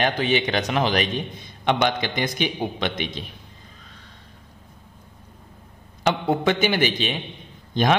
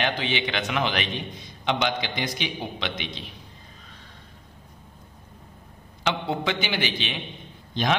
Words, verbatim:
तो ये एक रचना हो जाएगी। अब बात करते हैं इसकी उपपत्ति की। अब उपपत्ति में देखिए, यहाँ